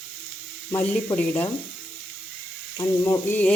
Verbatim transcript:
മല്ലിപ്പൊടി ഇടാം. ഈ